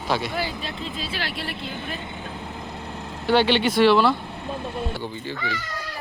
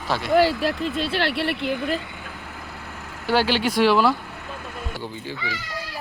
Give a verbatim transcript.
থাকে। ওই দেখি যে জায়গায় গেলে কি হবে রে, এবার গেলে কিছু হবে না, ভিডিও করি।